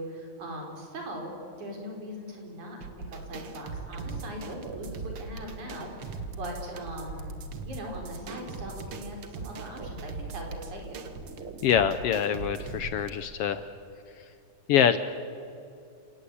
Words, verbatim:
Um, so there's no reason to not think outside the box on the side. Don't lose what you have now, but um, you know, on the side, start looking at some other options. I think that would excite you. Yeah, yeah, it would for sure. Just to, yeah,